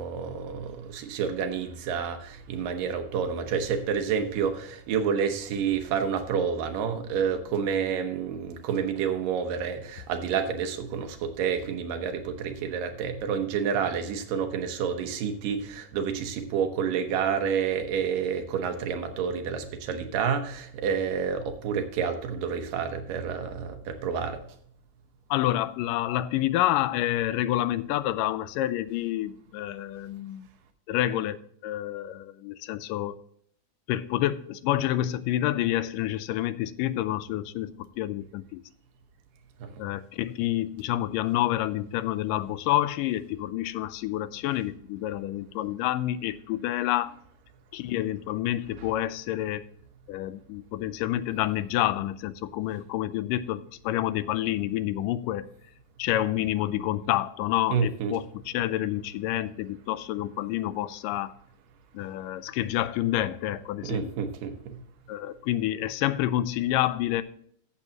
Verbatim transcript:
si, si organizza in maniera autonoma. Cioè, se per esempio io volessi fare una prova, no? Eh, come, come mi devo muovere, al di là che adesso conosco te, quindi magari potrei chiedere a te, però in generale esistono, che ne so, dei siti dove ci si può collegare eh, con altri amatori della specialità, eh, oppure che altro dovrei fare per, per provare? Allora, la, l'attività è regolamentata da una serie di eh, regole, eh, nel senso, per poter svolgere questa attività devi essere necessariamente iscritto ad un'associazione sportiva dilettantista, eh, che ti, diciamo, ti annovera all'interno dell'albo soci e ti fornisce un'assicurazione che ti tutela da eventuali danni e tutela chi eventualmente può essere Eh, potenzialmente danneggiato, nel senso, come, come ti ho detto, spariamo dei pallini, quindi comunque c'è un minimo di contatto, no? Mm-hmm. E può succedere l'incidente piuttosto che un pallino possa eh, scheggiarti un dente, ecco, ad esempio. Mm-hmm. eh, quindi è sempre consigliabile